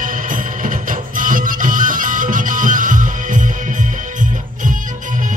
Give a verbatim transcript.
(no speech)